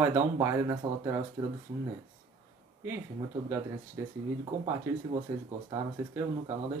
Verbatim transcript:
vai dar um baile nessa lateral esquerda do Fluminense. E, enfim, muito obrigado por assistir esse vídeo. Compartilhe se vocês gostaram. Se inscrevam no canal.